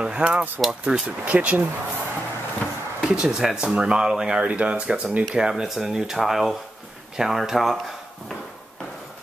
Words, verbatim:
The house, walk through through the kitchen. Kitchen's had some remodeling already done. It's got some new cabinets and a new tile countertop.